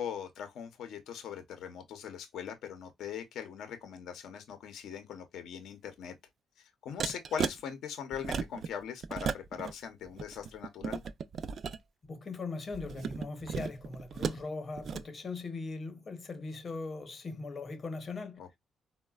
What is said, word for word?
trajo un folleto sobre terremotos de la escuela, pero noté que algunas recomendaciones no coinciden con lo que vi en internet. ¿Cómo sé cuáles fuentes son realmente confiables para prepararse ante un desastre natural? Busca información de organismos oficiales como la Cruz Roja, Protección Civil o el Servicio Sismológico Nacional. Oh,